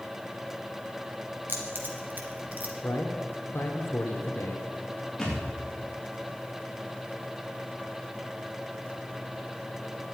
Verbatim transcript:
Right, five forty today.